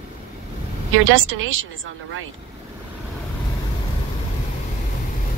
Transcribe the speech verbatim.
Your destination is on the right.